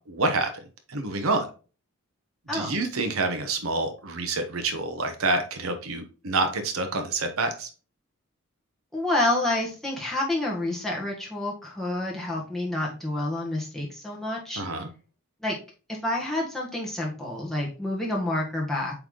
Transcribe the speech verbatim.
what happened, and moving on. Do Oh, you think having a small reset ritual like that can help you not get stuck on the setbacks? well, I think having a reset ritual could help me not dwell on mistakes so Uh much. huh. Like, if I had something simple, like moving a marker back